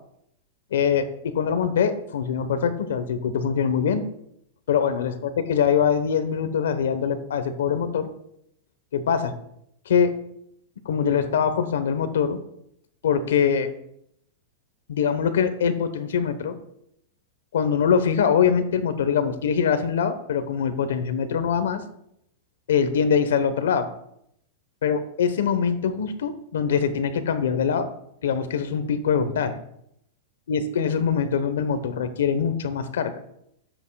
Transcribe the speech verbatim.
Eh, y cuando lo monté, funcionó perfecto, o sea, el circuito funcionó muy bien. Pero bueno, después de que ya iba diez minutos así dándole a ese pobre motor, ¿qué pasa? Que como yo le estaba forzando el motor, porque digamos lo que el potenciómetro, cuando uno lo fija, obviamente el motor, digamos, quiere girar hacia un lado, pero como el potenciómetro no va más, él tiende a irse al otro lado. Pero ese momento justo donde se tiene que cambiar de lado, digamos que eso es un pico de voltaje. Y es que en esos momentos donde el motor requiere mucho más carga.